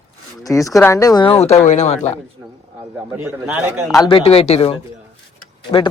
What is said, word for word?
తీసుకురా అంటే మేము ఉత్తగా పోయినాం అట్లా. వాళ్ళు పెట్టి పెట్టిరు.